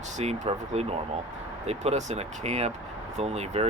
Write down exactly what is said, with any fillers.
seemed perfectly normal. They put us in a camp with only very